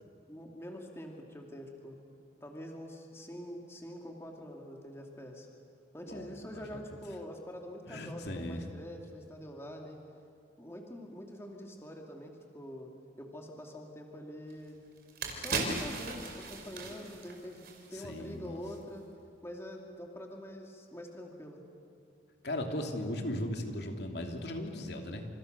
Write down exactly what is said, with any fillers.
menos tempo que eu tenho, tipo, talvez uns cinco ou quatro anos eu tenho de F P S. Antes disso eu jogava, tipo, as paradas muito casuais, como Minecraft, Stardew Valley, muito, muito jogo de história também, que, tipo, eu possa passar um tempo ali só acompanhando, de repente tem uma briga ou outra, mas é uma parada mais, mais tranquila. Cara, eu tô assim, o último jogo assim, que eu tô jogando mais, eu tô jogando muito Zelda, né?